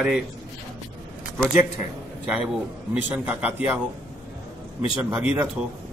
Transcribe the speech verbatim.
हमारे प्रोजेक्ट हैं, चाहे वो मिशन काकतिया हो, मिशन भगीरथ हो,